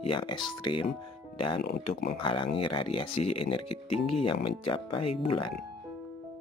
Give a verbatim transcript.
yang ekstrim dan untuk menghalangi radiasi energi tinggi yang mencapai bulan.